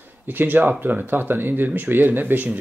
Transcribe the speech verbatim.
İkinci Abdülhamit tahttan indirilmiş ve yerine beşinci